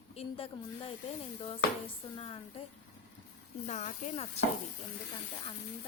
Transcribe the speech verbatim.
ఇంతకు ముందు అయితే నేను దోశ వేస్తున్నా అంటే నాకే నచ్చేది, ఎందుకంటే అంత